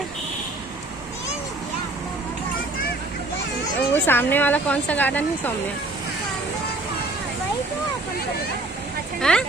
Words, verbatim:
वो सामने वाला कौन सा गार्डन है सौम्या? हाँ